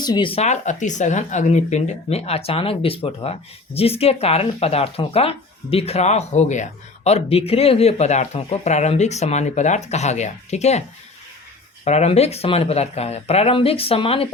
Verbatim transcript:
इस विशाल अति सघन अग्निपिंड में अचानक विस्फोट हुआ, जिसके कारण पदार्थों का बिखराव हो गया और बिखरे हुए पदार्थों को प्रारंभिक सामान्य पदार्थ कहा गया। ठीक है, प्रारंभिक सामान्य पदार्थ कहा गया। प्रारंभिक सामान्य